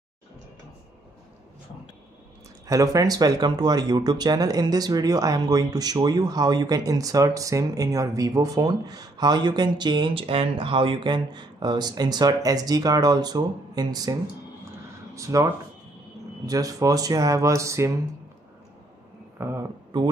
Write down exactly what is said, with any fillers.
Hello friends, welcome to our YouTube channel. In this video I am going to show you how you can insert SIM in your Vivo phone, how you can change and how you can uh, insert S D card also in SIM slot. Just first you have a SIM uh, tool.